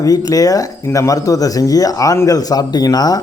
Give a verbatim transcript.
வீட்டிலேயே இந்த மருத்துவத்தை செஞ்சு ஆண்கள் சாப்பிட்டிங்கன்னா